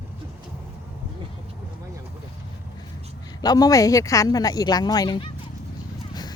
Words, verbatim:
เรามาไว้เฮ็ดคันพะนะอีกหลังหน่อยนึง